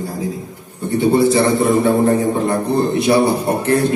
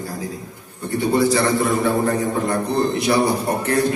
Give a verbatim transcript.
Dengan ini. Begitu pula secara aturan undang-undang yang berlaku, insya Allah oke. Okay.